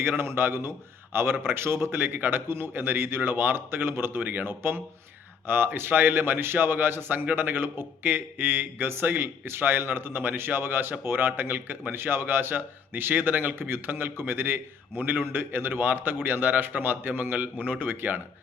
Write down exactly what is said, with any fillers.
പ്രതികരണമുണ്ടാകുന്നു, അവർ പ്രക്ഷോഭത്തിലേക്ക് കടക്കുന്നു എന്ന രീതിയിലുള്ള വാർത്തകളും പുറത്തു വരികയാണ്. ഒപ്പം ഇസ്രായേലിലെ മനുഷ്യാവകാശ സംഘടനകളും ഒക്കെ ഈ ഗസയിൽ ഇസ്രായേൽ നടത്തുന്ന മനുഷ്യാവകാശ പോരാട്ടങ്ങൾക്ക്, മനുഷ്യാവകാശ നിഷേധനങ്ങൾക്കും യുദ്ധങ്ങൾക്കുമെതിരെ മുന്നിലുണ്ട് എന്നൊരു വാർത്ത കൂടി അന്താരാഷ്ട്ര മാധ്യമങ്ങൾ മുന്നോട്ട് വയ്ക്കുകയാണ്.